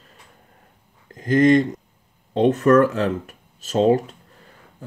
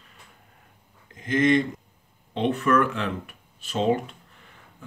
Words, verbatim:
he offered and sold